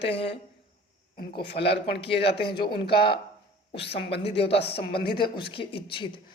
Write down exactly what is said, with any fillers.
हैं, उनको फल अर्पण किए जाते हैं, जो उनका उस संबंधित देवता से संबंधित है उसके इच्छित